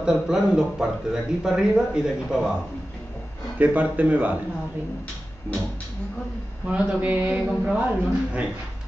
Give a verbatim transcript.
el plano en dos partes, de aquí para arriba y de aquí para abajo. ¿Qué parte me vale? No. No. Bueno, tengo que comprobarlo. Sí.